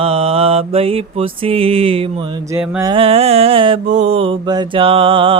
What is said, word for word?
भई पुसी मुंहिंजे महबूब जा।